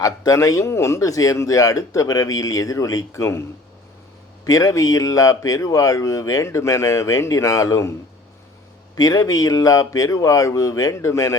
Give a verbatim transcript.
அத்தனையும் ஒன்று சேர்ந்து அடுத்த பிறவியில் எதிரொலிக்கும். பிறவியில்லா பெருவாழ்வு வேண்டுமென வேண்டினாலும் பிறவியில்லா பெருவாழ்வு வேண்டுமென